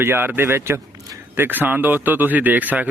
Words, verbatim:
ਬਾਜ਼ਾਰ ਦੇ ਵਿੱਚ। ਤੇ ਕਿਸਾਨ ਦੋਸਤੋ ਤੁਸੀਂ ਦੇਖ ਸਕਦੇ